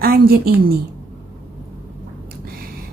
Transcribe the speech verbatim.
anjing ini.